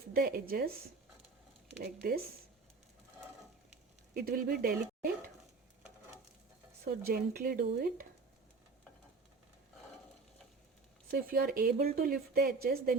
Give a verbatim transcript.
the edges like this. It will be delicate, so gently do it. So if you are able to lift the edges, then